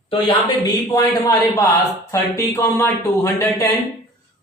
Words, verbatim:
तो यहाँ पे बी पॉइंट हमारे पास thirty comma two hundred ten